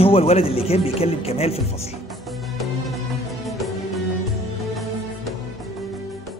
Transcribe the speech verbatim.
هو الولد اللي كان بيكلم كمال في الفصل.